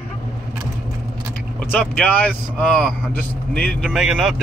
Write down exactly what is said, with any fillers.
What's up, guys? Uh, I just needed to make an update.